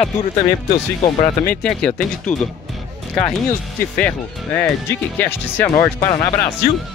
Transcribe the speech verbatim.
também para teus filhos comprar também tem aqui, ó, tem de tudo. Carrinhos de ferro, é, Dickcast, Cianorte, Paraná, Brasil.